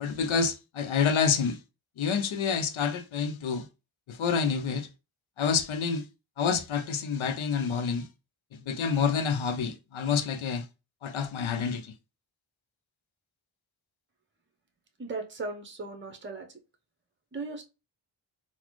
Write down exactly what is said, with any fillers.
but because I idolize him. Eventually, I started playing too. Before I knew it, I was spending hours practicing batting and bowling. It became more than a hobby, almost like a part of my identity. That sounds so nostalgic. Do you